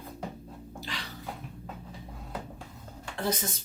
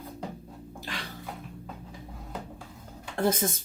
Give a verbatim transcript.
This is